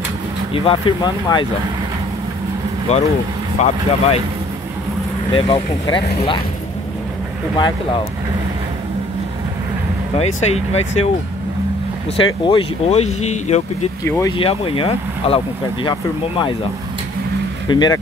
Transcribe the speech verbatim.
e vai firmando mais, ó. Agora o Fábio já vai levar o concreto lá pro Marco lá, ó. Então é isso aí que vai ser o, o ser, hoje, hoje, eu acredito que hoje e amanhã, olha lá, o concreto já firmou mais, ó. Primeira